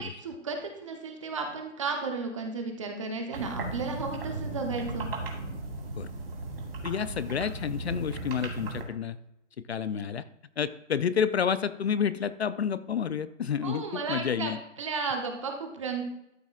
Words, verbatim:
ते चुकतच नसेल, तेव्हा आपण का बरं लोकांचा विचार करायचा ना? आपल्याला हवं तसं जगायचं. बरोबर. या सगळ्या छान-छान गोष्टी मला तुमच्याकडनं शिकायला मिळाल्या. अ, कधीतरी प्रवासात तुम्ही भेटलात तर आपण गप्पा मारूयात. हो, खूप मला मजा वाटतं येईल. आपल्या गप्पा खूप रंग